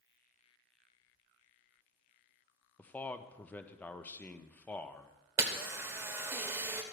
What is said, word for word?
The fog prevented our seeing far.